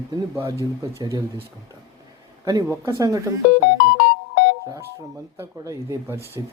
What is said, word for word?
వ్యక్తిని బాధ్యులపై చర్యలు తీసుకుంటారు. కానీ ఒక్క సంఘటనతో సరిపోదు, రాష్ట్రం అంతా కూడా ఇదే పరిస్థితి.